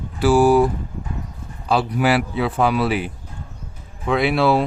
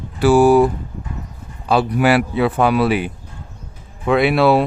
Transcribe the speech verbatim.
to augment your family. For I know